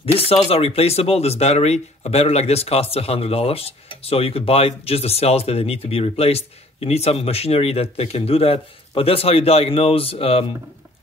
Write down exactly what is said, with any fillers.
These cells are replaceable. This battery, a battery like this costs one hundred dollars. So you could buy just the cells that they need to be replaced. You need some machinery that they can do that. But that's how you diagnose um,